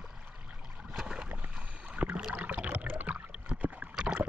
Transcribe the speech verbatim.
(no speech)